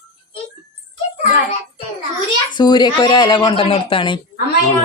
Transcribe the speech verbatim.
സൂര്യക്ക് ഒരു ഇല കൊണ്ടുവന്ന് കൊടുത്താണ്.